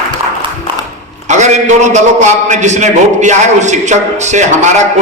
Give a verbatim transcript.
अगर इन दोनों दलों को आपने जिसने वोट दिया है उस शिक्षक से हमारा